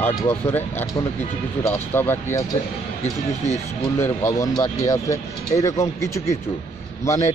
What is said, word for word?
আট বছরে এখনও কিছু কিছু রাস্তা বাকি আছে, কিছু কিছু স্কুলের ভবন বাকি আছে, এইরকম কিছু কিছু মানে